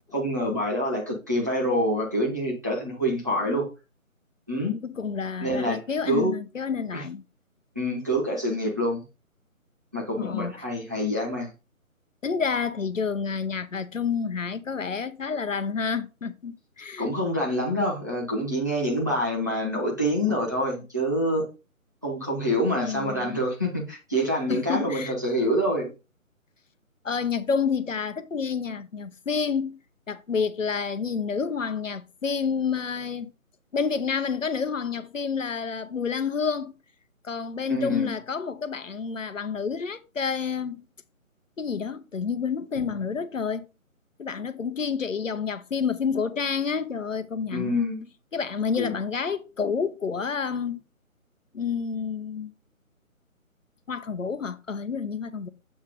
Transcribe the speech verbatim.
Không ngờ bài đó lại cực kỳ viral và, kiểu như, trở thành huyền thoại luôn. Ừm, Cuối cùng là nên là là kéo anh cứu kéo anh lên lại. ừm, cứu cả sự nghiệp luôn. Mà công nhận bài Ờ. hay, hay dã man. Tính ra thị trường, à, nhạc ở Trung Hải có vẻ khá là rành ha. Cũng không rành lắm đâu, ờ, cũng chỉ nghe những cái bài mà nổi tiếng rồi thôi, chứ không không hiểu mà sao mà rành Ừm. được. Chỉ rành những cái mà mình thật sự hiểu thôi. Ờ, nhạc Trung thì Trà thích nghe nhạc nhạc phim, đặc biệt là gì nữ hoàng nhạc phim, ơ bên Việt Nam mình có nữ hoàng nhạc phim là là Bùi Lan Hương, còn bên Trung là Ừm. có một cái bạn mà bạn nữ hát, ơ, cái gì đó, tự nhiên quên mất tên bạn nữ đó trời. Cái bạn đó cũng chuyên trị dòng nhạc phim mà phim cổ trang á, trời ơi, công nhận. Ừm. Cái bạn mà như là Ừm. bạn gái cũ của, ưm, ừm, Hoa Thần Vũ hả? Ờ, đúng rồi, như Hoa Thần Vũ.